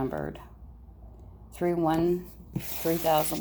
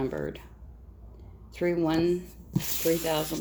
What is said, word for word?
numbered three one three thousand.